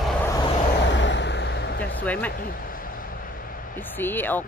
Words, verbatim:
จะสวยไหมสีออก